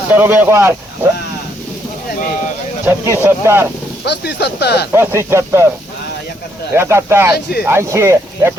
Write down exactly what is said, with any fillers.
करो एक बार छत्तीस सत्तर पस्तीस सत्तर पस्तीस सत्तर एकाहत्तर ऐंशी